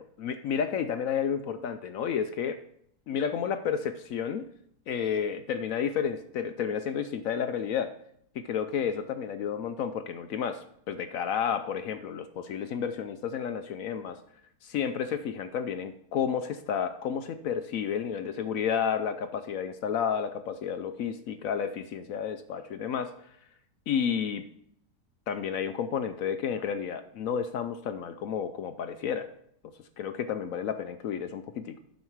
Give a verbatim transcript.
Mi- Mira que ahí también hay algo importante, ¿no? Y es que, mira cómo la percepción eh, termina, diferen- ter- termina siendo distinta de la realidad. Y creo que eso también ayuda un montón, porque en últimas, pues de cara a, por ejemplo, los posibles inversionistas en la nación y demás, siempre se fijan también en cómo se está, cómo se percibe el nivel de seguridad, la capacidad instalada, la capacidad logística, la eficiencia de despacho y demás. Y también hay un componente de que en realidad no estamos tan mal como, como pareciera. Entonces creo que también vale la pena incluir eso un poquitico.